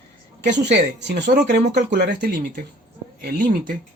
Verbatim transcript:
¿Qué sucede? Si nosotros queremos calcular este límite, el límite